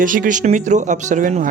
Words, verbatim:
જય શ્રી કૃષ્ણ મિત્રો, આપ સર્વેનું